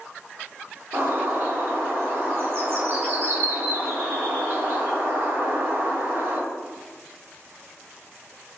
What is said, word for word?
(no speech)